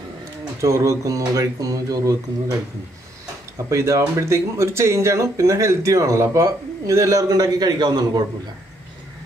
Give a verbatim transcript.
ചോറ് വെക്കുന്നു കഴിക്കുന്നു ചോറ് വെക്കുന്നു കഴിക്കുന്നു. അപ്പോൾ ഇതാകുമ്പോഴത്തേക്കും ഒരു ചേഞ്ചാണ്, പിന്നെ ഹെൽത്തിയും ആണല്ലോ. അപ്പോൾ ഇതെല്ലാവർക്കും ഉണ്ടാക്കി കഴിക്കാവുന്നതാണ്, കുഴപ്പമില്ല.